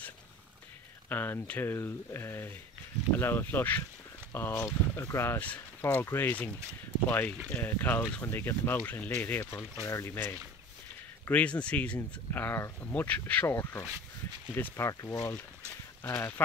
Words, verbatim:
and to uh, allow a flush of uh, grass for grazing by uh, cows when they get them out in late April or early May. Grazing seasons are much shorter in this part of the world. Uh,